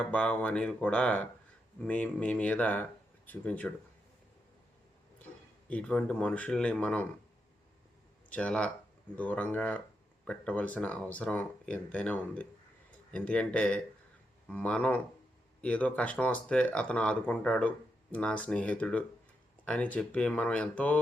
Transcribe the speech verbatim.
భావం అనేది కూడా మీ మీ మీద చూపించడు. ఇటువంటి మనుషుల్ని మనం చాలా దూరంగా పెట్టవలసిన అవసరం ఎంతైనా ఉంది. ఎందుకంటే మనం ఏదో కష్టం వస్తే అతను ఆదుకుంటాడు నా స్నేహితుడు అని చెప్పి మనం ఎంతో